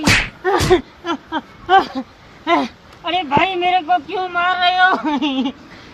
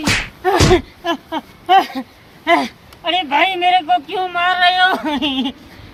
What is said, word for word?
अरे भाई मेरे को क्यों मार रहे हो?